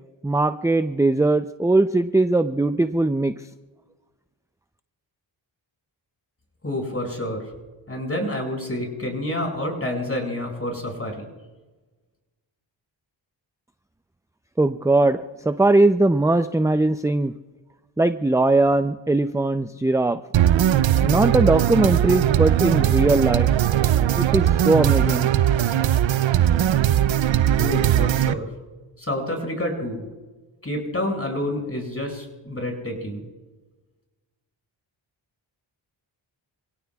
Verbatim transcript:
Market, deserts, old cities, a beautiful mix. Oh, for sure. And then I would say Kenya or Tanzania for safari. Oh god, safari is the must. Imagine seeing like lion, elephants, giraffe. Not the documentaries, but in real life. It is so amazing. Yes, for sure. South Africa too. Cape Town alone is just breathtaking.